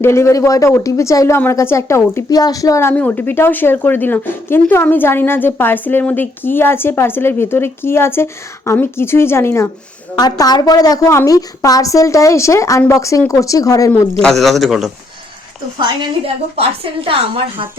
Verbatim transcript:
Delivery বয়টা OTP চাইলো, আমার কাছে একটা ওটিপি আসলো আর আমি ওটিপিটাও শেয়ার করে দিলাম, কিন্তু আমি জানি না যে পার্সেলের মধ্যে কি আছে, পার্সেলের ভেতরে কি আছে, আমি কিছুই জানি না। আর তারপরে দেখো আমি পার্সেলটা এসে আনবক্সিং করছি ঘরের মধ্যে। তো ফাইনালি দেখো পার্সেলটা আমার হাতে